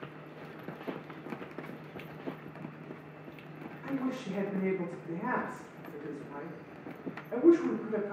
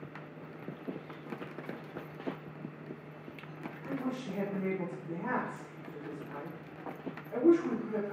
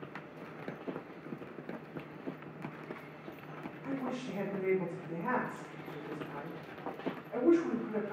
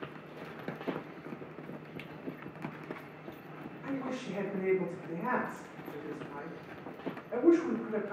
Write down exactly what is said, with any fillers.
I wish she had been able to dance, said his wife. I wish we could have